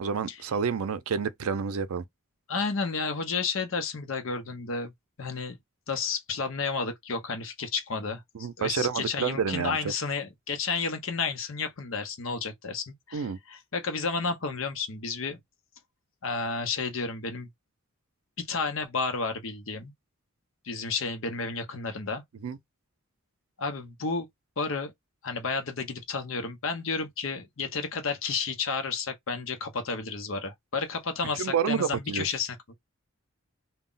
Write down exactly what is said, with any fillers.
O zaman salayım bunu. Kendi planımızı yapalım. Aynen, yani hocaya şey dersin bir daha gördüğünde, hani das planlayamadık, yok hani fikir çıkmadı. Hı hı. Biz Başaramadık geçen falan derim yılınkinin yani çok. aynısını geçen yılınkinin aynısını yapın dersin, ne olacak dersin. Hı. Kanka biz ama ne yapalım biliyor musun? Biz bir eee, şey diyorum, benim bir tane bar var bildiğim. Bizim şey, benim evin yakınlarında. Hı hı. Abi bu barı hani bayağıdır da gidip tanıyorum. Ben diyorum ki yeteri kadar kişiyi çağırırsak bence kapatabiliriz barı. Barı Bütün kapatamazsak barı da en mı azından bir kapatacağız? köşesine kapat.